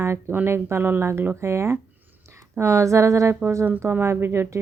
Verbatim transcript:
আর কি অনেক ভালো লাগলো খাইয়া। তো যারা যারা পর্যন্ত আমার ভিডিওটি